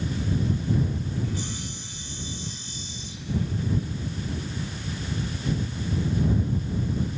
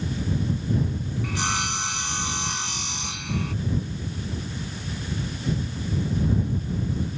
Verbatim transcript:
(no speech)